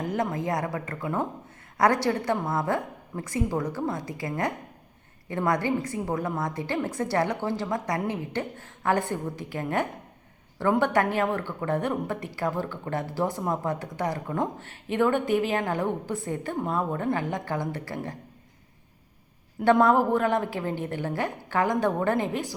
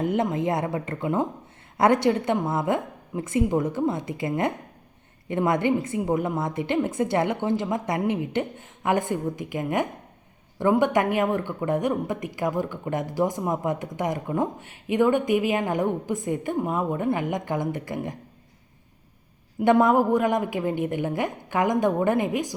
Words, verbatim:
நல்ல மையாக அரைப்பட்டிருக்கணும். அரைச்செடுத்த மாவை மிக்சிங் பவுலுக்கு மாற்றிக்கங்க. இது மாதிரி மிக்சிங் பவுலில் மாற்றிட்டு மிக்சர் ஜாரில் கொஞ்சமாக தண்ணி விட்டு அலசி ஊற்றிக்கங்க. ரொம்ப தண்ணியாகவும் இருக்கக்கூடாது, ரொம்ப திக்காகவும் இருக்கக்கூடாது, தோசை மாவு பார்த்துக்கு தான் இருக்கணும். இதோட தேவையான அளவு உப்பு சேர்த்து மாவோடு நல்லா கலந்துக்கங்க. இந்த மாவை ஊரெல்லாம் வைக்க வேண்டியது இல்லைங்க. கலந்த உடனேவே